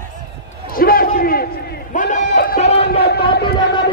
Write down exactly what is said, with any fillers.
शिवाजी मला